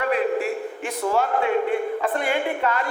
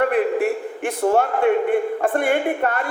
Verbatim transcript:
ఏంటి, ఈ సువార్త ఏంటి, అసలు ఏంటి కార్యం